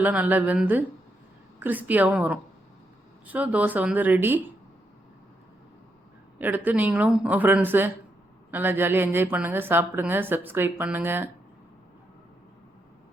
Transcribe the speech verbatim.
எல்லாம் நல்லா வெந்து கிறிஸ்பியாகவும் வரும். ஸோ தோசை வந்து ரெடி. எடுத்து நீங்களும் உங்கள் ஃப்ரெண்ட்ஸு நல்லா ஜாலியாக என்ஜாய் பண்ணுங்கள், சாப்பிடுங்க, சப்ஸ்கிரைப் பண்ணுங்கள்.